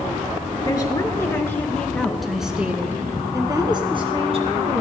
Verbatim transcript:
There's one thing I can't make out, I stated, and that is the strange quality